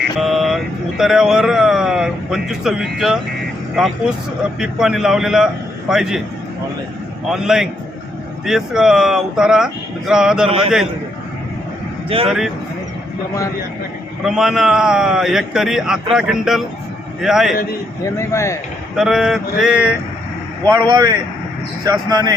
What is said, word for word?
उतार्यावर पंचवीस सव्वीसचं कापूस पीक पाणी लावलेला पाहिजे ऑनलाईन ऑनलाईन तेच उतारा ग्राहकाला जाईल. तरी प्रमाण हेक्टरी अकरा क्विंटल हे आहे तर ते वाढवावे शासनाने.